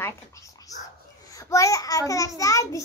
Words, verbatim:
Arkadaşlar. Bu arada arkadaşlar